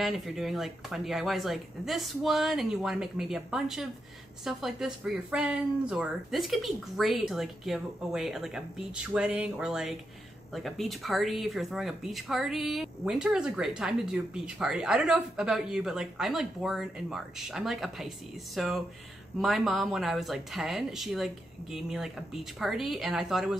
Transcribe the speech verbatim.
And if you're doing like fun D I Ys like this one and you want to make maybe a bunch of stuff like this for your friends, or this could be great to like give away at like a beach wedding or like like a beach party if you're throwing a beach party. Winter is a great time to do a beach party. I don't know if, about you, but like I'm like born in March. I'm like a Pisces. So my mom, when I was like ten, she like gave me like a beach party and I thought it was